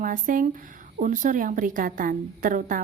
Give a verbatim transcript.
masing unsur yang berikatan, terutama